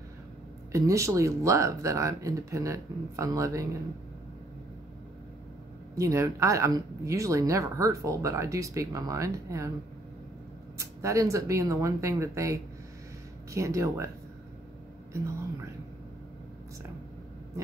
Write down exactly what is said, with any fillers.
initially love that I'm independent and fun-loving, and you know, I, I'm usually never hurtful, but I do speak my mind, and that ends up being the one thing that they can't deal with in the long run. So